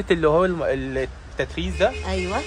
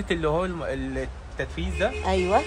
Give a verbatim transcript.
اللي هو التتريز ده. ايوه